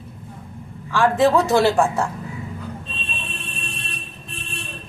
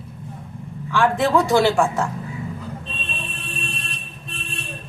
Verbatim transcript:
আর দেব ধনে পাতা।